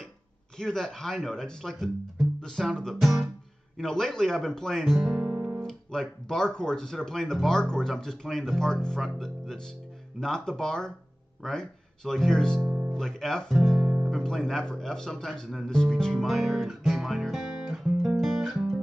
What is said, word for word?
hear that high note. I just like the, the sound of the, you know, lately I've been playing like bar chords. Instead of playing the bar chords, I'm just playing the part in front that, that's not the bar, right? So like here's like F. I've been playing that for F sometimes, and then this would be G minor and A minor.